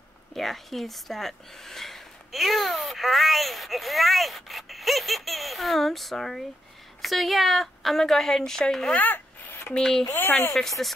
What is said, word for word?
Yeah, he's that. You hide light. Oh, I'm sorry. So yeah, I'm gonna go ahead and show you me trying to fix this